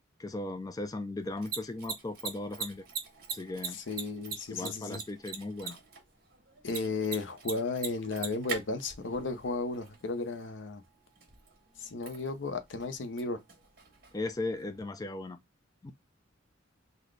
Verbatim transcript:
que son, no sé, son literalmente así como aptos para toda la familia. Así que sí, sí, igual sí, para sí, la Switch es muy bueno. Eh, jugaba en la Game Boy Advance, me acuerdo que jugaba uno, creo que era, si no me equivoco, The Amazing Mirror. Ese es demasiado bueno.